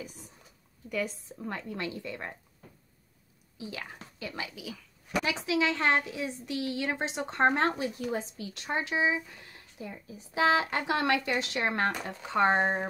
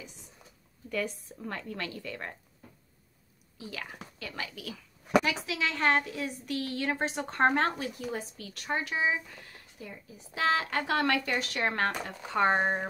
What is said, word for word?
This might be my new favorite. Yeah, it might be. Next thing I have is the universal car mount with U S B charger. There is that. I've gotten my fair share amount of car